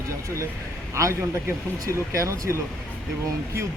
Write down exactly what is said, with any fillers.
আসলে আয়োজনটা কেমন ছিল, কেন ছিল এবং কি